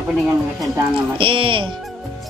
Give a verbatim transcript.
पनि गर्न सक्दैन म ए